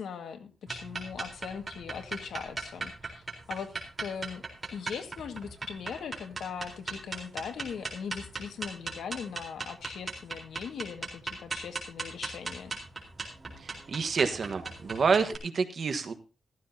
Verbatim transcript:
знаю, почему оценки отличаются. А вот э, есть, может быть, примеры, когда такие комментарии, они действительно влияли на общественное мнение или на какие-то общественные решения? Естественно, бывают и такие случаи.